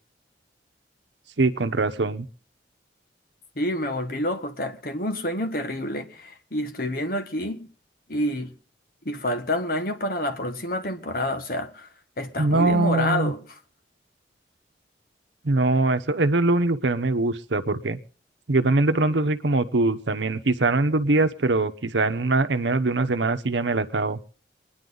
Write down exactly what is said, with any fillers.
Sí, con razón. Sí, me volví loco. te- Tengo un sueño terrible y estoy viendo aquí y, y falta un año para la próxima temporada. O sea, está muy No, demorado. no, eso, eso es lo único que no me gusta, porque yo también de pronto soy como tú, también, quizá no en dos días, pero quizá en una, en menos de una semana sí ya me la acabo.